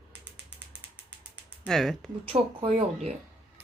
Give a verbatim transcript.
Evet. Bu çok koyu oluyor.